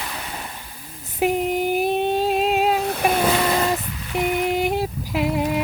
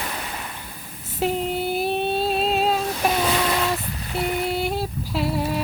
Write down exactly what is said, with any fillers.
เสียงกระซิบแผ่